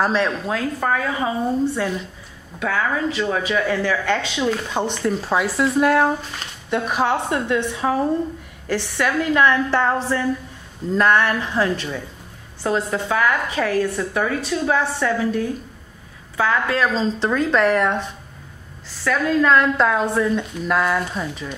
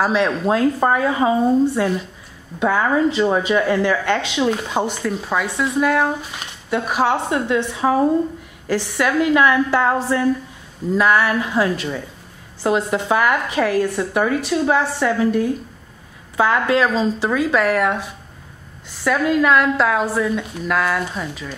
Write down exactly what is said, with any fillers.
I'm at Wayne Fire Homes in Byron, Georgia, and they're actually posting prices now. The cost of this home is seventy-nine thousand nine hundred dollars. So it's the five K. It's a thirty-two by seventy, five bedroom, three bath, seventy-nine thousand nine hundred dollars.